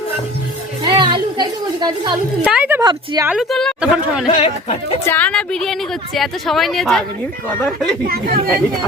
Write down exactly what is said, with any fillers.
তাই তো ভাবছি আলু তুললাম তখন সবাই চা না বিরিয়ানি করছে এত সময় নিয়েছে।